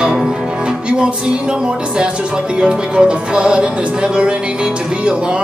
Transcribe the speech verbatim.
You won't see no more disasters like the earthquake or the flood, and there's never any need to be alarmed.